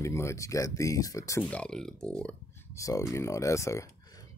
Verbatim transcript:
Pretty much got these for two dollars a board. So, you know, that's a